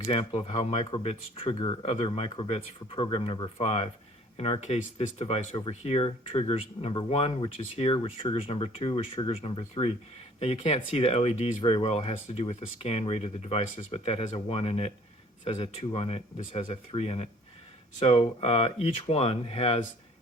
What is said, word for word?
Example of how microbits trigger other microbits for program number five. In our case, this device over here triggers number one, which is here, which triggers number two, which triggers number three. Now you can't see the L E Ds very well. It has to do with the scan rate of the devices, but that has a one in it. This has a two on it. This has a three in it. So uh, each one has